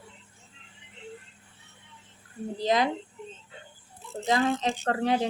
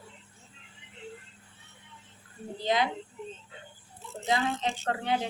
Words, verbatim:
Kemudian pegang ekornya